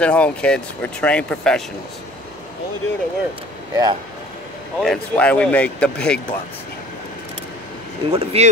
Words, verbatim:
At home, kids, we're trained professionals. Only do it at work. Yeah. Only That's why we make the big bucks. And what a view.